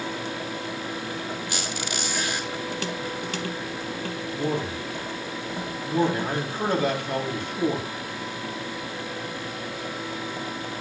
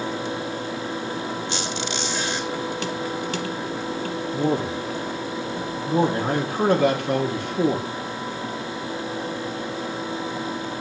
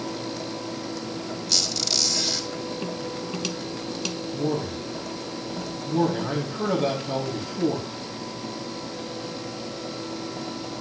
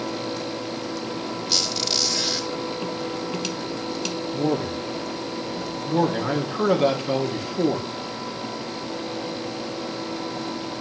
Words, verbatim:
Morgan. Morgan, I have heard of that fellow before.